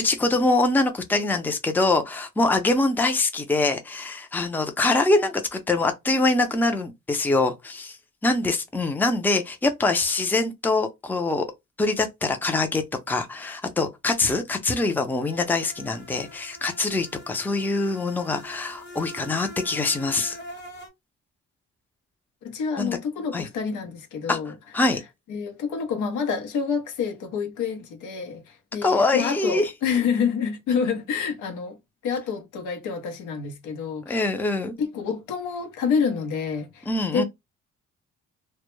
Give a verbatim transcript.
うち子供女の子二人なんですけど、もう揚げ物大好きで、あの、唐揚げなんか作ったらもうあっという間になくなるんですよ。なんです。うん。なんで、やっぱ自然と、こう、鳥だったら唐揚げとか、あと、カツカツ類はもうみんな大好きなんで、カツ類とかそういうものが多いかなって気がします。うちはあのなんだ、男の子はい。ふたりなんですけあ、ど、はい。で、男の子、まあ、まだ小学生と保育園児で、で、かわいまあ、あと い。あの、で、あと夫がいて私なんですけど、ええ、結構夫も食べるので、うんうん。